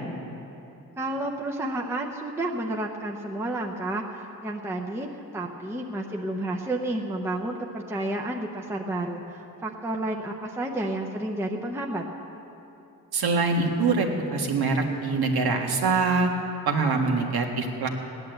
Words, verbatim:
Kalau perusahaan sudah menerapkan semua langkah yang tadi, tapi masih belum berhasil nih membangun kepercayaan di pasar baru. Faktor lain apa saja yang sering jadi penghambat? Selain itu, reputasi merek di negara asal, pengalaman negatif